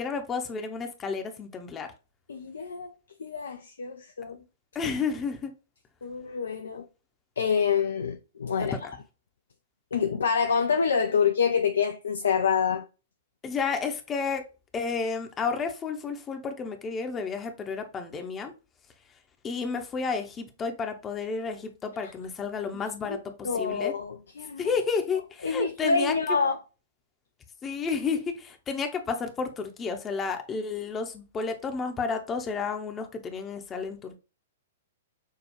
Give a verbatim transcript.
Ahora me puedo subir en una escalera sin temblar. Mira, qué gracioso. Muy bueno. Eh, bueno, para contarme lo de Turquía que te quedaste encerrada. Ya es que eh, ahorré full, full, full porque me quería ir de viaje, pero era pandemia. Y me fui a Egipto y para poder ir a Egipto para que me salga lo más barato posible, Oh, qué sí, hermoso. Es mi tenía que, sueño. sí, tenía que pasar por Turquía. O sea, la, los boletos más baratos eran unos que tenían escala en Turquía.